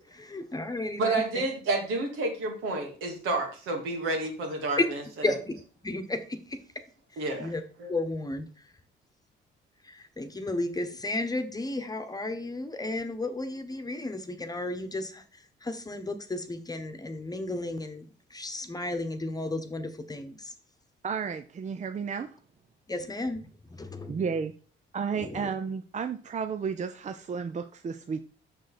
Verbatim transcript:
All right. But I did, I do take your point. It's dark, so be ready for the darkness. And be ready. Yeah. You have forewarned. Thank you, Malika. Sandra D, how are you? And what will you be reading this weekend? Or are you just hustling books this weekend and mingling and smiling and doing all those wonderful things? All right. Can you hear me now? Yes, ma'am. Yay. I am, I'm probably just hustling books this week